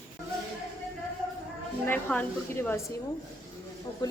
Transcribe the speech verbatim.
मैं खानपुर की निवासी हूँ।